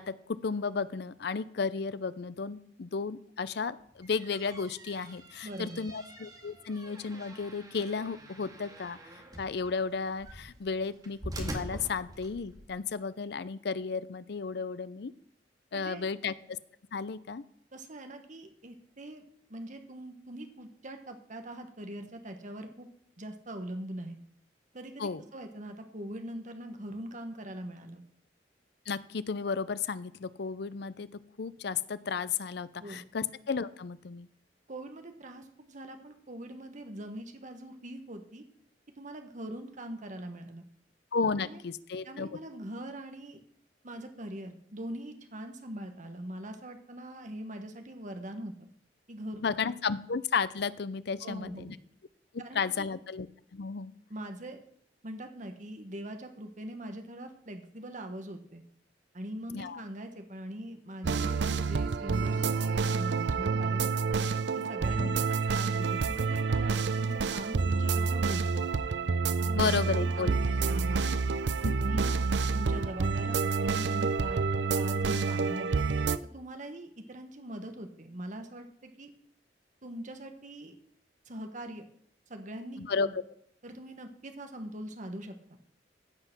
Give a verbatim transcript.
आता कुटुंब बघणं आणि करियर बघणं दोन दोन अशा वेगवेगळ्या गोष्टी आहेत. तर बरोबर. तुम्ही असं वेळेचं नियोजन वगैरे केलं हो होतं का? का एवढ्या-एवढ्या वेळेत मी कुटुंबाला साथ देईल, त्यांचं बघेल आणि करियरमध्ये एवढं-एवढं मी अ, म्हणजे वेळ टाकेल असं झाले का? कसं आहे ना, की इथे म्हणजे तुम तुम्ही कुठच्या टप्प्यात आहात करिअरच्या त्याच्यावर खूप जास्त अवलंबून आहे. कधी-कधी हो. कसं व्हायचं ना, आता कोविड नंतर ना घरून काम करायला मिळालं. नक्की तुम्ही बरोबर सांगितलं. कोविडमध्ये तर खूप जास्त त्रास झाला होता. हो. कसं केलं होतं मग तुम्ही? कोविडमध्ये त्रास खूप झाला, पण कोविडमध्ये जमेची बाजू ही होती, की तुम्हाला घरून काम करायला मिळालं. हो, त्यामुळे नक्कीच. ते तर त्यामुळे मला होतं. घर आणि माझं करिअर दोन्ही छान सांभाळता आलं. मला असं वाटतं ना, हे माझ्यासाठी वरदान होतं, की घरून बघा ना, काम समतोल साधला तुम्ही हो, हो, त्याच्यामध्ये. हो. नक्कीच. खूप कारण त्रास झाला की होता लोकांना. हो, हो. माझे म्हणतात ना, की देवाच्या कृपेने माझे थोडा फ्लेक्सिबल आवर्स होते आणि मग मी हां. सांगायचे पण आणि माझे जे सीनियर्स होते, जे मॅनेजमेंटवाले होते, ते सगळ्यांनी मला साथ दिली, की "नाही, नाही, तुमचं काम तुमच्याकरता बोलतं. तुम्ही बरोबर आहे. काम बोल करत राहा. तुम्ही तुमच्या जबाबदाऱ्या पूर्णपणे पार पार जर पाडल्या, तर तुम्हालाही इतरांची मदत होते." मला असं वाटतं, की तुमच्यासाठी सहकार्य सगळ्यांनी केलं, बरोबर. तर तुम्ही नक्कीच हा समतोल साधू शकता.